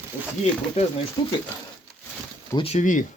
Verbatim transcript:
цієї протезної штуки плечові